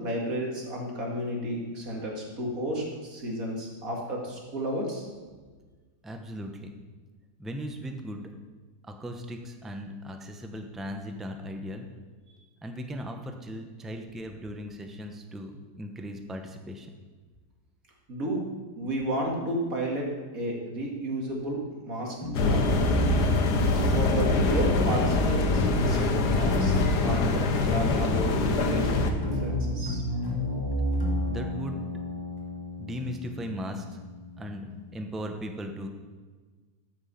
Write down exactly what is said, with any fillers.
libraries and community centers to host seasons after school hours? Absolutely. Venues with good acoustics and accessible transit are ideal, and we can offer chil- childcare during sessions to increase participation. Do we want to pilot a reusable mask for your participants visit us and learn about traditional differences? That would demystify masks and empower people to